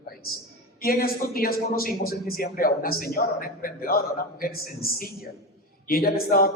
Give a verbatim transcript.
país. Y en estos días conocimos en diciembre a una señora, una emprendedora, una mujer sencilla. Y ella le estaba